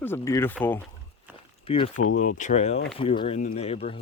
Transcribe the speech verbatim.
There's a beautiful, beautiful little trail if you were in the neighborhood.